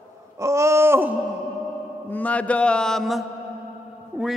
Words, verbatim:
Oh, madame,